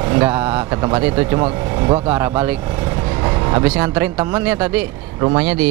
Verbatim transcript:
nggak ke tempat itu, cuma gua ke arah balik habis nganterin temen ya tadi, rumahnya di